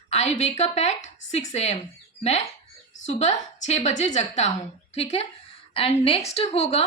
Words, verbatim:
I wake up at six A M, मैं सुबह छः बजे जगता हूँ, ठीक है। एंड नेक्स्ट होगा